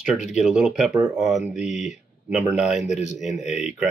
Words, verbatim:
started to get a little pepper on the number nine that is in a craft